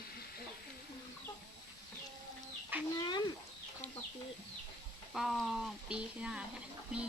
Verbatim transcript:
น้ำของปอกปีปองปีคืออะไรนี่